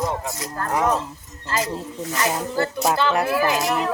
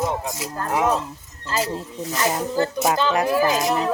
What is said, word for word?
ให้คุณการปกปักรักษานะ